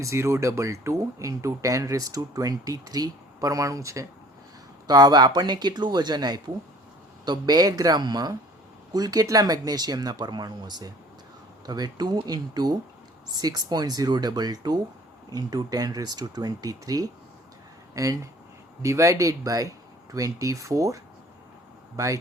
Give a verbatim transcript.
Zero double two into ten raised two twenty three પરમાણુ છે. તો હવે આપણને કેટલું વજન આપ્યું? તો બે ગ્રામમાં કુલ કેટલા મેગ્નેશિયમના પરમાણુ હશે? તો હવે two into six point zero double two into ten raised two twenty three and divided by twenty four by